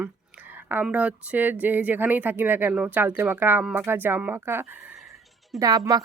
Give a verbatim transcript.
আমরা হচ্ছে যে যেখানেই থাকি না কেন চালতে মাখা, আম মাখা, জাম মাখা, ডাব মাখা